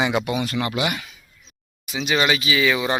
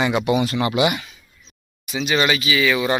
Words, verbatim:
எங்கள் அப்பாவும் சொன்னாப்புல செஞ்ச வேலைக்கு ஒரு ஆள்